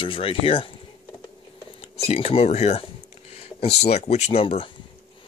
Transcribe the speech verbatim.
right here. So you can come over here and select which number